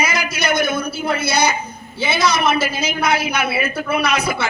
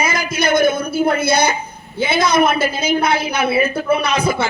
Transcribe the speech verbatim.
நேரத்தில் ஒரு உறுதிமொழியை ஏழாம் ஆண்டு நினைவு நாளில் நாம் எடுத்துக்கணும்னு ஆசைப்படுறோம்.